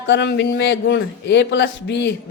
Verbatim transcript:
कर्म विनिमय गुण ए प्लस बी